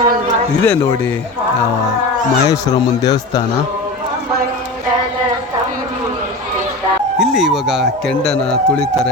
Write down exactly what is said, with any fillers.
ಇದೆ ನೋಡಿ ಮಹೇಶ್ವರಮ್ಮನ ದೇವಸ್ಥಾನ. ಇಲ್ಲಿ ಇವಾಗ ಕೆಂಡನ ತುಳಿತಾರೆ.